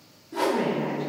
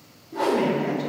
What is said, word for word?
Very good.